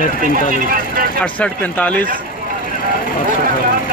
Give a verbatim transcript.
पैंतालीस अड़सठ पैंतालीस